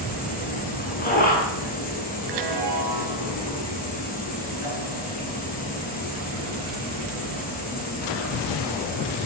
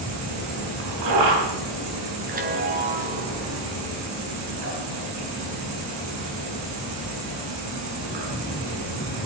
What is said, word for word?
(no speech)